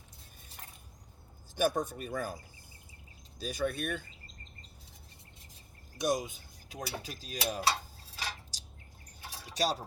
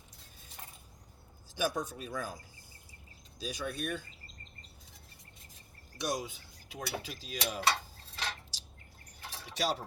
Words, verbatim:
it's not perfectly round. This right here goes to where you took the, uh, the caliper